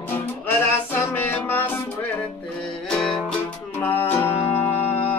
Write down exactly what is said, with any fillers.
abrázame más fuerte, más.